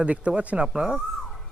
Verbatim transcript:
দেখতে পাচ্ছেন আপনারা